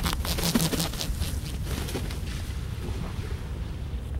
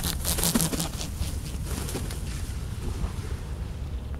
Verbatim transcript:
(no speech)